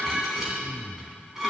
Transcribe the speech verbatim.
(no speech)